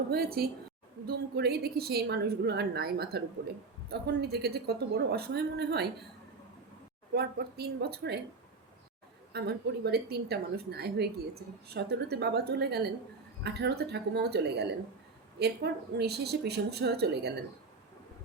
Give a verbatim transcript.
হয়েছি, দুম করেই দেখি সেই মানুষগুলো আর নাই মাথার উপরে। তখন নিজেকে যে কত বড় অসহায় মনে হয়। পরপর তিন বছরে আমার পরিবারের তিনটা মানুষ নাই হয়ে গিয়েছে। সতেরোতে বাবা চলে গেলেন, আঠারোতে ঠাকুমাও চলে গেলেন, এরপর উনিশে এসে পিসমশাইও চলে গেলেন।